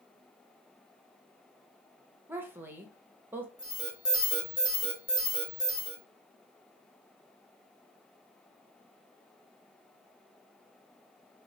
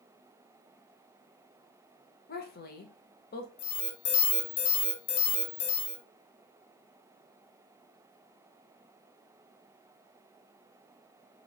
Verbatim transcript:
Roughly, both...